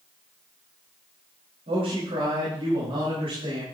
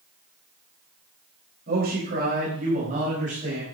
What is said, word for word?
"Oh," she cried, "you will not understand.